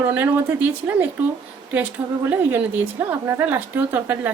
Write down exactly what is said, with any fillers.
ফোড়নের মধ্যে দিয়েছিলাম, একটু টেস্ট হবে বলে ওই জন্য দিয়েছিলাম। আপনারা লাস্টেও তরকারি